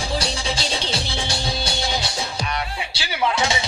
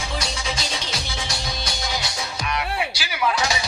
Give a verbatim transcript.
చిన్ని మాట్లాడండి.